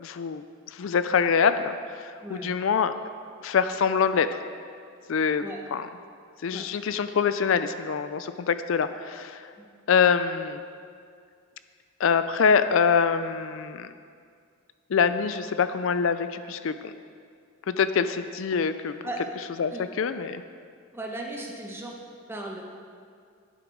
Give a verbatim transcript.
vous vous être agréable ou du Ouais. moins faire semblant de l'être. C'est Ouais. enfin, c'est juste Ouais. une question de professionnalisme dans dans ce contexte-là. Hem, après, hem, l'amie, je sais pas comment elle l'a vécu puisque bon, peut-être qu'elle s'est dit, heu, que bon, Bah, quelque chose a fait l que, mais ouais, l'amie, c'était le genre qui parle